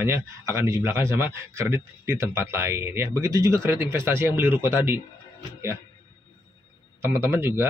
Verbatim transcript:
akan dijumlahkan sama kredit di tempat lain ya. Begitu juga kredit investasi yang beli ruko tadi ya. Teman-teman juga